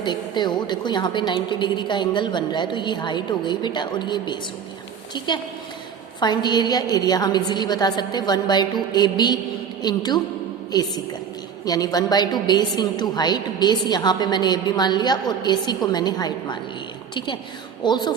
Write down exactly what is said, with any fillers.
देखते हो, देखो यहाँ पे नब्बे डिग्री का एंगल बन रहा है, तो ये हाइट हो गई बेटा और ये बेस हो गया। ठीक है, फाइंड एरिया। एरिया हम इजीली बता सकते हैं one by two A B into ए सी करके, यानी one by two base into height. Base यहाँ पे मैंने ए बी मान लिया और ए सी को मैंने हाइट मान ली है। ठीक है, ऑल्सो